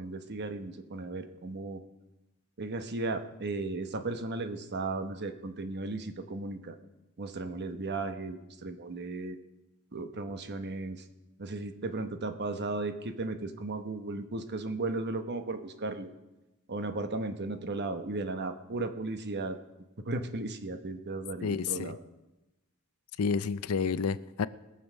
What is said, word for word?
investigar y uno se pone a ver cómo, oiga, sí, vea, eh, esta persona le gusta, no sé, contenido de Luisito Comunica, mostrémosles viajes, mostrémosle eh, promociones, no sé si de pronto te ha pasado de que te metes como a Google y buscas un vuelo solo como por buscarlo, o un apartamento en otro lado, y de la nada, pura publicidad, pura publicidad, te te va a salir en Sí, todo sí, lado. sí, es increíble.